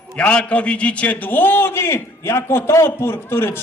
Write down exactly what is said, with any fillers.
Jako widzicie, długi jako topór, który